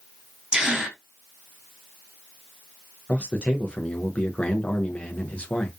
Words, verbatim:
Across the table from you will be a grand army man and his wife.